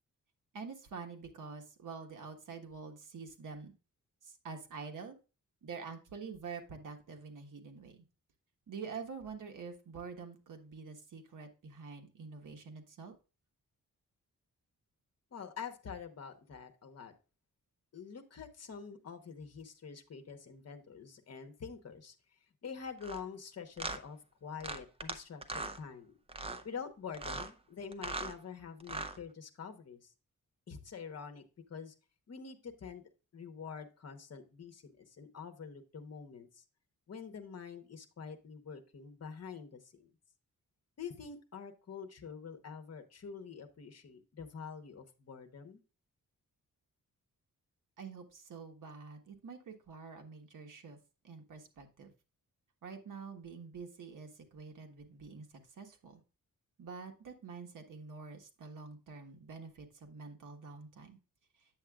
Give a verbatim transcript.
And it's funny because while the outside world sees them s- as idle, they're actually very productive in a hidden way. Do you ever wonder if boredom could be the secret behind innovation itself? Well, I've thought about that a lot. Look at some of the history's greatest inventors and thinkers. They had long stretches of quiet, unstructured time. Without boredom, they might never have made their discoveries. It's ironic because we need to tend reward constant busyness and overlook the moments when the mind is quietly working behind the scenes. Do you think our culture will ever truly appreciate the value of boredom? I hope so, but it might require a major shift in perspective. Right now, being busy is equated with being successful, but that mindset ignores the long term benefits of mental downtime.